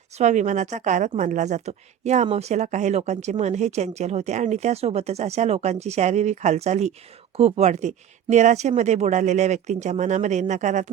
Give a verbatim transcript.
स्वाभिमानाचा कारक मानला जातो. या अमावस्येला काही लोकांचे मन हे चंचल होते आणि त्यासोबतच अशा लोकांची शारीरिक हालचाल ही खूप वाढते. निराशेमध्ये बुडालेल्या व्यक्तींच्या मनामध्ये नकारात्मक